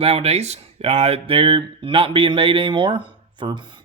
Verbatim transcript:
nowadays. Uh, they're not being made anymore for